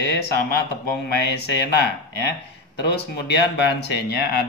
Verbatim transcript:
sama tepung maizena ya. Terus kemudian bahan C-nya ada